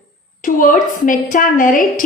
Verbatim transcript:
towards meta-narrative.